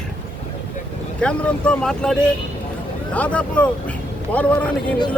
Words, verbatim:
కేంద్రంతో మాట్లాడి దాదాపు పోలవరానికి